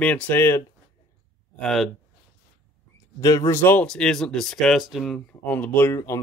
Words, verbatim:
being said, uh, the results isn't disgusting on the blue on